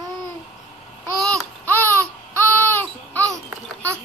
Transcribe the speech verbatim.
(no speech)